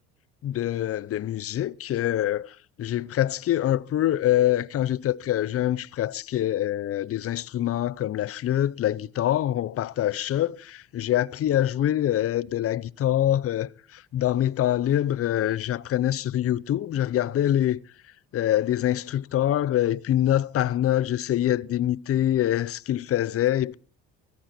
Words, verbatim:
de, de musique. Euh, j'ai pratiqué un peu euh, quand j'étais très jeune, je pratiquais euh, des instruments comme la flûte, la guitare, on partage ça. J'ai appris à jouer euh, de la guitare euh, dans mes temps libres. Euh, j'apprenais sur YouTube, je regardais les euh, des instructeurs euh, et puis note par note, j'essayais d'imiter euh, ce qu'ils faisaient.